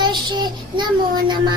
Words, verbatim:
नमो नमः।